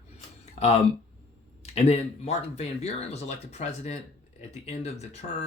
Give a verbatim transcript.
Um, and then Martin Van Buren was elected president at the end of the term.